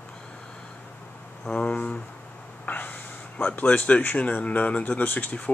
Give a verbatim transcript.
Um, my PlayStation and uh, Nintendo sixty-four.